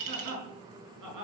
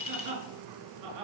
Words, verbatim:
(no speech)